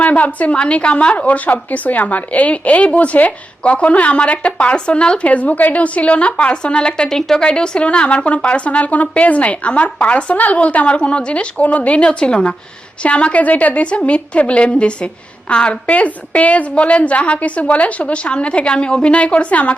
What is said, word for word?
ভাবছে মানিক আমার, ওর সবকিছুই আমার, এই এই বুঝে কখনোই আমার একটা পার্সোনাল ফেসবুক আইডিও ছিল না, পার্সোনাল একটা টিকটক আইডিও ছিল না, আমার কোনো পার্সোনাল কোনো পেজ নাই। আমার পার্সোনাল বলতে আমার কোনো জিনিস কোনো দিনও ছিল না। সে আমাকে যেটা দিয়েছে মিথ্যে ব্লেম দিছে। আর পেজ পেজ বলেন যাহা কিছু বলেন, শুধু সামনে থেকে আমি অভিনয় করছি, আমাকে